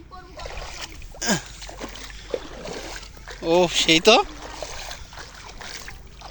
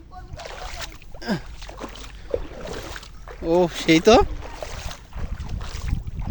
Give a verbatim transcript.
ও সেই তো